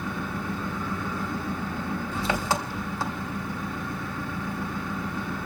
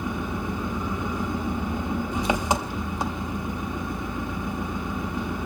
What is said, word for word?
(no speech)